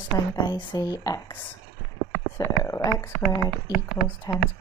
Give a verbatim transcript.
Then they see x. So x squared equals ten squared.